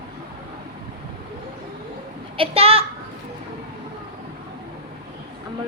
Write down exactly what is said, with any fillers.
Ito.